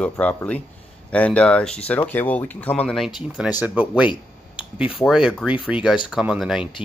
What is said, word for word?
do it properly. And uh, she said, okay, well, we can come on the nineteenth. And I said, but wait, before I agree for you guys to come on the nineteenth,